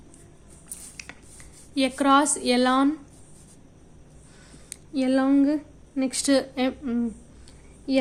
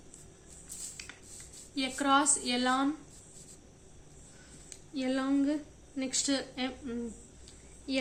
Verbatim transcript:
across, along, along, next